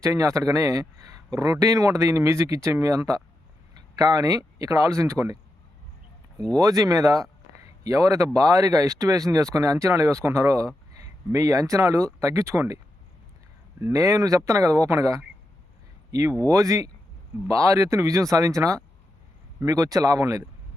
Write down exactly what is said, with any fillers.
Change చేస్తాడు, కానీ రొటీన్గా ఉంటుంది ఈయన మ్యూజిక్ ఇచ్చే అంతా. కానీ ఇక్కడ ఆలోచించుకోండి, ఓజీ మీద ఎవరైతే భారీగా ఎస్టిమేషన్ చేసుకొని అంచనాలు వేసుకుంటున్నారో మీ అంచనాలు తగ్గించుకోండి. నేను చెప్తాను కదా ఓపెన్గా, ఈ ఓజీ భారీ ఎత్తున విజయం సాధించినా మీకు వచ్చే లాభం లేదు.